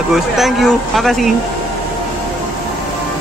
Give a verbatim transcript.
Bagus, thank you, makasih.